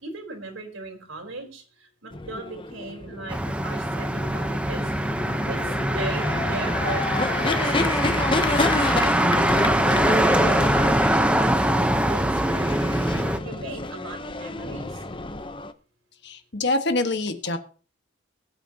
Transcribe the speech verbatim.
Even remember during college, McDo became like our second home because it's J J Walter you made a lot of memories. Definitely,